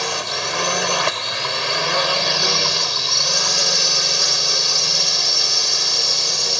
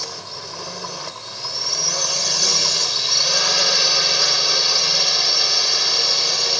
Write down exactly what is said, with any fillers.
(no speech)